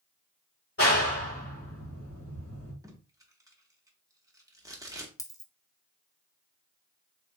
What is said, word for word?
(no speech)